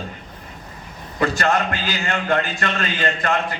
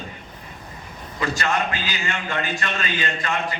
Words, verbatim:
और चार पहिए हैं और गाड़ी चल रही है, चार